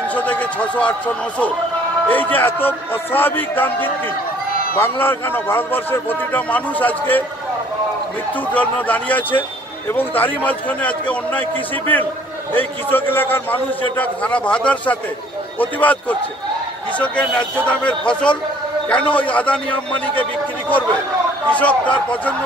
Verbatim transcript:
তিনশো থেকে ছশো আটশো নশো এই যে এত অস্বাভাবিক দাম বৃদ্ধি, বাংলার কেন ভারতবর্ষের প্রতিটা মানুষ আজকে মৃত্যুর জন্য দাঁড়িয়ে আছে। এবং তারই মাঝখানে আজকে অন্যায় কৃষি বিল, এই কৃষক এলাকার মানুষ যেটা সারা বাধার সাথে প্রতিবাদ করছে, কৃষকের ন্যায্য দামের ফসল কেন ওই আদানি আম্বানিকে বিক্রি করবে? কৃষক তার পছন্দ